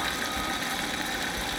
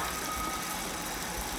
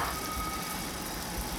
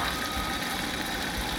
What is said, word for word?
(no speech)